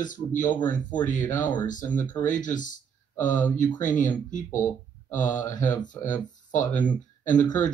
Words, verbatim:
this would be over in forty-eight hours, and the courageous uh, Ukrainian people uh, have have fought, and and the courage